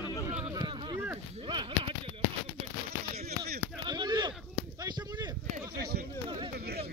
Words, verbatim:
راح راح